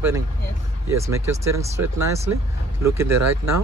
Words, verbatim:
Spinning. Yes. Yes, make your steering straight nicely. Look in the right now.